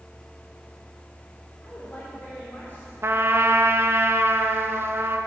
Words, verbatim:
I would like very much